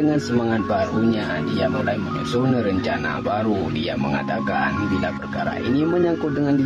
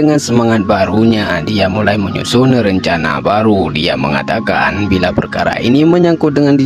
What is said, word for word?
Dengan semangat barunya, dia mulai menyusun rencana baru. Dia mengatakan bila perkara ini menyangkut dengan